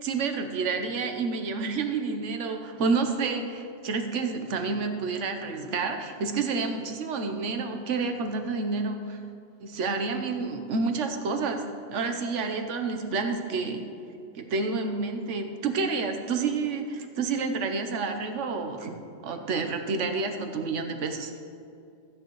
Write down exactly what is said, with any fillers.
Sí me retiraría y me llevaría mi dinero, o no sé, ¿crees que s- también me pudiera arriesgar? Es que sería muchísimo dinero, ¿qué haría con tanto dinero? Se haría mil, muchas cosas. Ahora sí haría todos mis planes que, que tengo en mente. ¿Tú qué harías? ¿Tú sí, tú sí le entrarías a la rifa o, o te retirarías con tu millón de pesos?